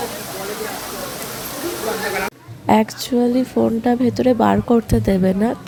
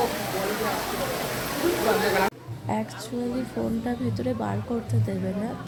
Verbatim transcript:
actually ফোনটা ভেতরে বার করতে দেবে না,